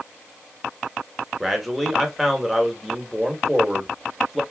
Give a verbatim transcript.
Gradually, I found that I was being borne forward,